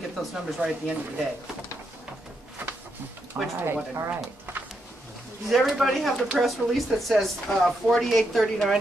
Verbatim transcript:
get those numbers right at the end of the day. Which all right, all right. Does everybody have the press release that says uh, forty-eight thirty-nine?